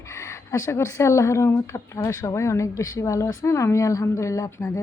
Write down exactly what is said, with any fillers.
আশা করছি আল্লাহর রহমতে আপনারা সবাই অনেক বেশি ভালো আছেন। আমি আলহামদুলিল্লাহ আপনাদের